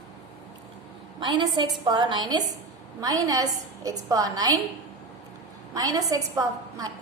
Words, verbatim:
Minus x power nine is minus x power nine minus x power